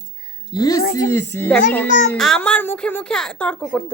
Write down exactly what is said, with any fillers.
ইস ইস আমার মুখে মুখে তর্ক করতে